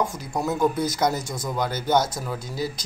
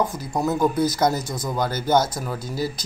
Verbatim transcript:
फुटी फॉर्मिंग को पेश करने जो सो बारे भी आज नोटिने